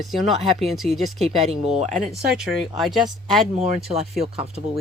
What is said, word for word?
You're not happy until you just keep adding more. And it's so true. I just add more until I feel comfortable with it.